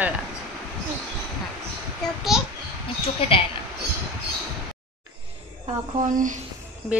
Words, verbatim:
চোখে দেয় না। এখন